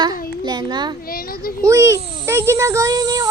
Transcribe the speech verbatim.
Lena? Lena, the Uy! Tay, ginagawa niya yung